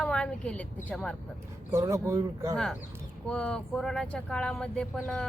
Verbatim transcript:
काम आम्ही केलेत त्याच्या मार्फत. कोरोना कोविड काळ, हा कोरोनाच्या काळामध्ये पण